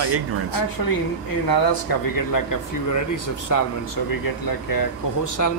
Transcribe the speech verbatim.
Ignorance. Actually, in, in Alaska, we get like a few varieties of salmon. So we get like a coho salmon.